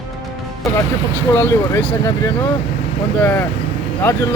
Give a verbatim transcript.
ರಾಷ್ಟ್ರೀಯ ಪಕ್ಷಗಳಲ್ಲಿ ರೈತ ಸಂಘ ಅಂದ್ರೇನು, ಒಂದು ರಾಜ್ಯ